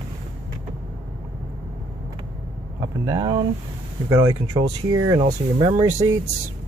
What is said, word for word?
Up and down. You've got all your controls here and also your memory seats.